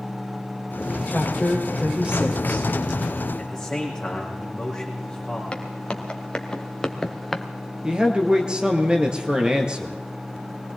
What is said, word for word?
Chapter thirty-six. At the same time, emotion was falling. He had to wait some minutes for an answer.